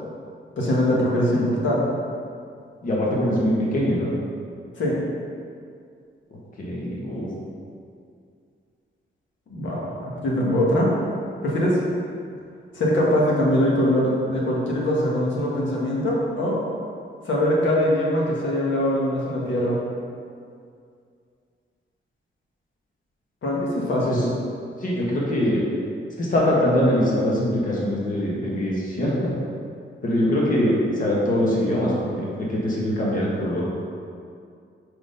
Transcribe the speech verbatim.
Especialmente porque es importado. Y aparte porque es muy pequeño, ¿no? Sí, Ok, uf. va. Yo tengo otra. ¿Prefieres ser capaz de cambiar el color de cualquier cosa con un solo pensamiento o saber cada idioma que se haya hablado alguna vez en la Tierra? Para mí sí es fácil. Pues sí, yo creo que es que estaba tratando de analizar las implicaciones de, de mi decisión, pero yo creo que saber todos los idiomas, porque ¿de qué te sirve cambiar el color?